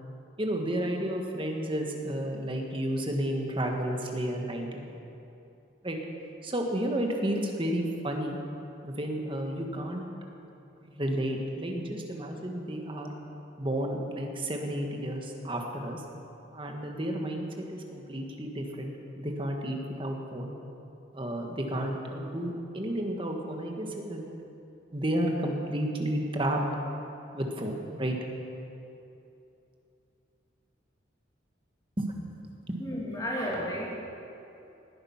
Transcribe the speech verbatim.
You know, their idea of friends is uh, like username Dragon Slayer ninety-nine, right? So, you know, it feels very funny when uh, you can't relate. Like, just imagine they are born like seven, eight years after us, and their mindset is completely different. They can't eat without phone. Uh, they can't uh, do anything without phone. I guess uh, they are completely trapped with phone, right? Hmm, I agree.